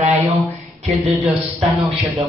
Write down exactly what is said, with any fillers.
Czym dostaną się do